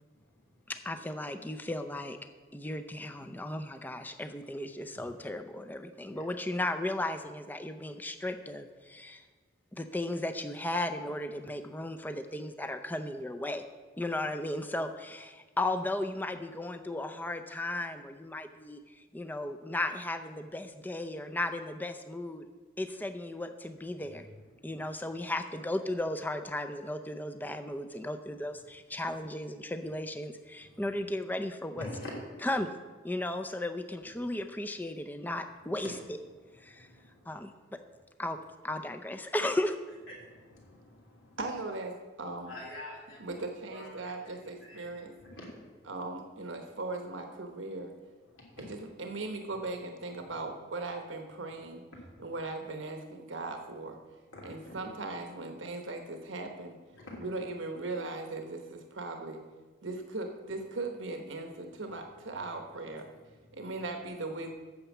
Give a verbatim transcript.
I feel like you feel like you're down. Oh my gosh, everything is just so terrible and everything. But what you're not realizing is that you're being stripped of the things that you had in order to make room for the things that are coming your way. You know what I mean? So although you might be going through a hard time, or you might be, you know, not having the best day or not in the best mood, it's setting you up to be there. You know, so we have to go through those hard times and go through those bad moods and go through those challenges and tribulations in order to get ready for what's coming, you know, so that we can truly appreciate it and not waste it. Um, but I'll, I'll digress. I know that um, with the change that I've just experienced, um, you know, as far as my career, it just it made me go back and think about what I've been praying and what I've been asking God for. And sometimes when things like this happen, we don't even realize that this is probably, this could this could be an answer to my to our prayer. It may not be the way